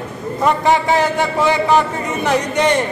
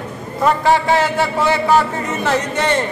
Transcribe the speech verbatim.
ਟਰੱਕਾਂ ਕਹੇ ਤੇ ਕੋਈ ਕਾਕੜੀ ਨਹੀਂ ਦੇ